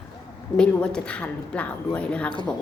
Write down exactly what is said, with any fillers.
ไม่รู้ว่าจะทันหรือเปล่าด้วยนะคะเขาบอก